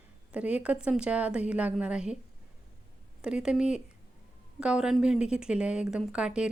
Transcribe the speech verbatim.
तर एकच चमचा दही लागणार आहे. तर इथं मी गावरान भेंडी घेतलेली आहे, एकदम काटेरी